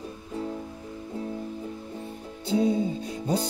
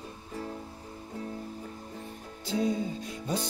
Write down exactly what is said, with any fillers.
때